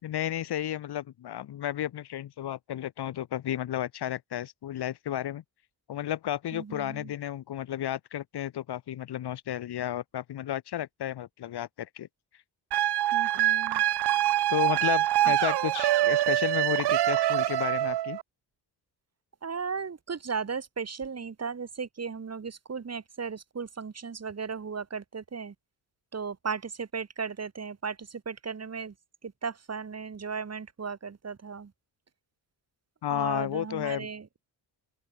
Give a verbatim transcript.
नहीं नहीं, सही है। मतलब अ, मैं भी अपने फ्रेंड से बात कर लेता हूँ तो काफी मतलब अच्छा लगता है स्कूल लाइफ के बारे में। और मतलब काफी जो पुराने हम्म। दिन है उनको मतलब याद करते हैं तो काफी मतलब नॉस्टैल्जिया और काफी मतलब अच्छा लगता है मतलब याद करके। हम्म। तो मतलब ऐसा कुछ स्पेशल मेमोरी थी क्या स्कूल के बारे में आपकी? आ, कुछ ज़्यादा स्पेशल नहीं था, जैसे कि हम लोग स्कूल में अक्सर स्कूल फंक्शंस वगैरह हुआ करते थे, तो पार्टिसिपेट करते थे। पार्टिसिपेट करने में कितना फन एंजॉयमेंट हुआ करता था। हाँ और वो तो है। हमारे